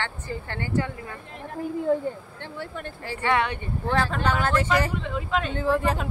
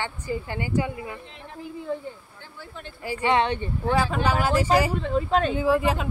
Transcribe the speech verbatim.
যাচ্ছি ওইখানে। চল রিমা, এই যে ও এখন বাংলাদেশে, তুলি বৌদি এখন